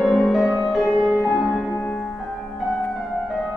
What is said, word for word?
(no speech)